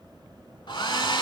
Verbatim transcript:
(no speech)